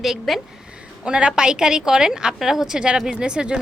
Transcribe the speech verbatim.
দেখবেন ওনারা পাইকারি করেন, আপনারা হচ্ছে যারা বিজনেসের জন্য